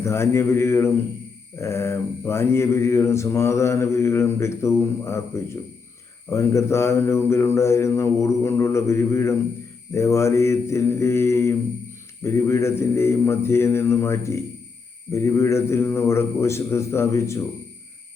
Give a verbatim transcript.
ധാന്യബലികളും പാനീയബലികളും സമാധാന ബലികളും രക്തവും അർപ്പിച്ചു. അവൻ കർത്താവിൻ്റെ മുമ്പിലുണ്ടായിരുന്ന ഓടുകൊണ്ടുള്ള ബലിപീഠം ദേവാലയത്തിൻ്റെയും ബലിപീഠത്തിൻ്റെയും മധ്യയിൽ നിന്ന് മാറ്റി ബലിപീഠത്തിൽ നിന്ന് വടക്കുവശത്ത് സ്ഥാപിച്ചു.